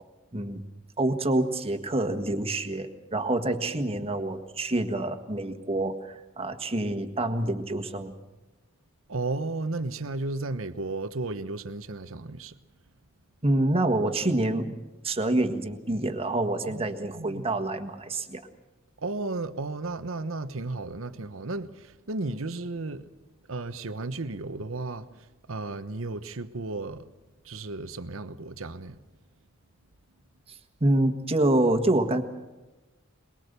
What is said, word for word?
嗯，欧洲捷克留学，然后在去年呢，我去了美国啊，去当研究生。哦，那你现在就是在美国做研究生，现在相当于是。嗯，那我我去年十二月已经毕业了，然后我现在已经回到来马来西亚。哦哦，那那那挺好的，那挺好的。那你那你就是呃喜欢去旅游的话，呃，你有去过就是什么样的国家呢？嗯，就就我刚